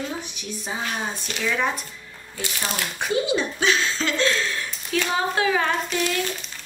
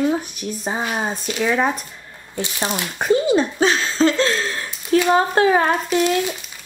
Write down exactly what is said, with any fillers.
Jesus, you hear that? They sound clean. You love the wrapping.